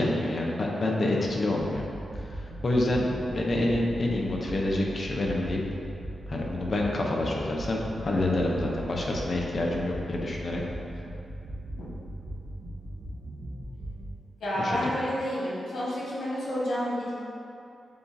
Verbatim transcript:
yani ben, ben de etkili olmuyor. O yüzden beni en, en iyi motive edecek kişi benim deyip hani bunu ben kafada çözersem hallederim zaten. Başkasına ihtiyacım yok diye düşünerek. Ya ben öyle değilim. Sonuçta kime ne soracağımı bil